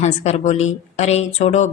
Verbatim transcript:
हंसकर बोली, अरे छोड़ो